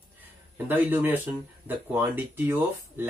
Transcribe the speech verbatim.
എന്താ illumination? The quantity of